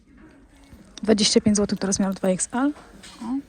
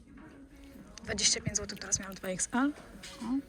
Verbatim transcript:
dwadzieścia pięć złotych to rozmiar dwa X L. O.